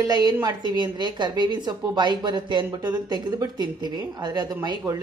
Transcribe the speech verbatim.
ಎಲ್ಲ ಏನು ಮಾಡ್ತೀವಿ ಅಂದರೆ ಕರಿಬೇವಿನ ಸೊಪ್ಪು ಬಾಯಿಗೆ ಬರುತ್ತೆ ಅಂದ್ಬಿಟ್ಟು ಅದನ್ನು ತೆಗೆದುಬಿಟ್ಟು ತಿಂತೀವಿ. ಆದರೆ ಅದು ಮೈಗೆ ಒಳ್ಳೆ